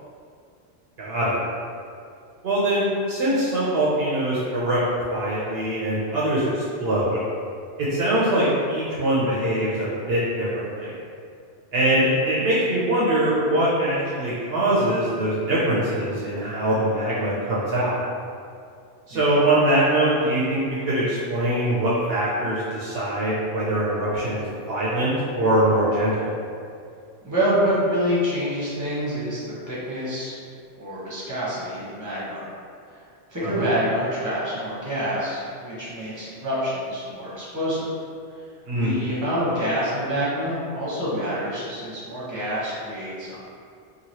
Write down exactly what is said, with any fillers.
Got it. Well, then, since some volcanoes erupt quietly and others explode, it sounds like each one behaves a bit differently. And it makes me wonder what actually causes those differences in how the magma comes out. So, on that note, do you think you could explain what factors decide whether an eruption is violent or more gentle? Mm,